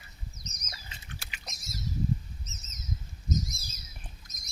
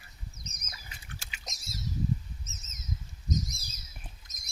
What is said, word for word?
(no speech)